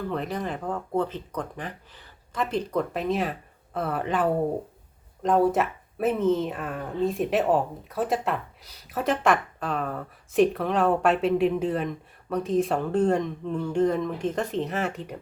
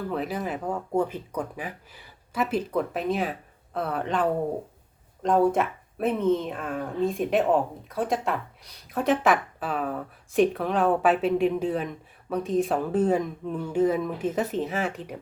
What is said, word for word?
หวยเรื่องอะไรเพราะว่ากลัวผิดกฎนะถ้าผิดกฎไปเนี่ยเออเราเราจะไม่มีอ่ามีสิทธิ์ได้ออกเขาจะตัดเขาจะตัดอ่าสิทธิ์ของเราไปเป็นเดือนเดือนบางทีสองเดือนหนึ่งเดือนบางทีก็สี่ห้าอาทิตย์